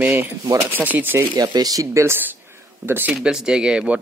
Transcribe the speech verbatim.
में बहुत अच्छा सीट है। यहाँ पे सीट बेल्ट, उधर सीट बेल्ट दिया गया है बहुत